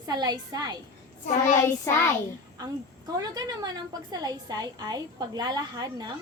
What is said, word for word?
Salaysay. Salaysay. Ang kahulugan naman ng pagsalaysay ay paglalahad ng